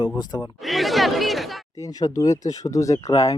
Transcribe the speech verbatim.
উপস্থাপন তিনশো দুইতে শুধু যে ক্রাইম